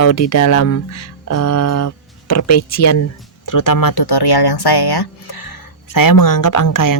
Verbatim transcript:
di dalam uh, perpecian, terutama tutorial yang saya ya, saya menganggap angka yang